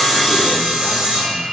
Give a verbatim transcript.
dot com.